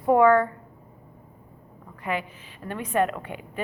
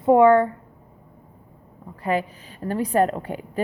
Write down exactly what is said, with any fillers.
four, okay, and then we said, okay, this